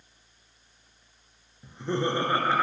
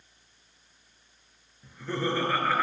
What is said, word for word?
(no speech)